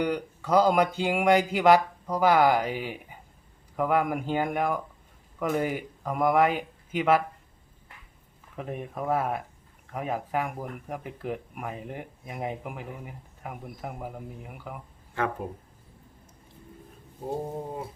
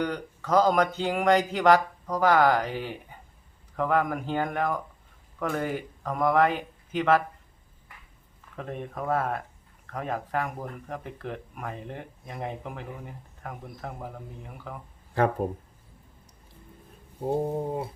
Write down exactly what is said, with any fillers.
เขาเอามาทิ้งไว้ที่วัดเพราะว่าเขาว่ามันเฮี้ยนแล้วก็เลยเอามาไว้ที่วัดก็เลยเขาว่าเขาอยากสร้างบุญเพื่อไปเกิดใหม่หรือยังไงก็ไม่รู้เนี่ยสร้างบุญสร้างบารมีของเขาครับผมโอ้